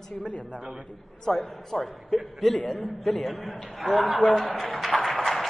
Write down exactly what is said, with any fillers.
two million there already. Sorry, sorry, billion, billion. We're on, we're